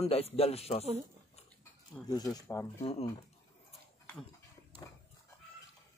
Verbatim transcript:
That is delicious. This is fun. Mm-mm.